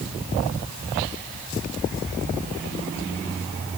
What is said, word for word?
(no speech)